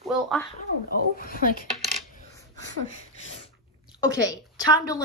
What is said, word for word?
Well, I don't know. Like, okay, time to